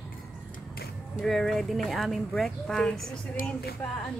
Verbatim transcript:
Re-ready na yung aming breakfast.